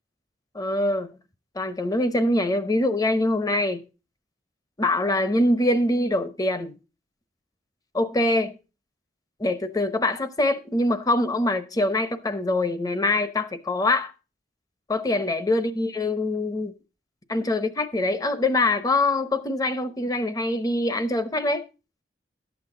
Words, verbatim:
Ờ, toàn kiểu nước lên chân nhảy. Ví dụ như như hôm nay bảo là nhân viên đi đổi tiền, ok, để từ từ các bạn sắp xếp. Nhưng mà không, ông bảo là chiều nay tao cần rồi, ngày mai tao phải có có tiền để đưa đi ừ, ăn chơi với khách gì đấy. Ơ bên bà có có kinh doanh không? Kinh doanh thì hay đi ăn chơi với khách đấy.